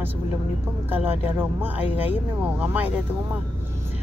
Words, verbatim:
Sebelum ni pun kalau ada aroma air raya memang ramai datang rumah.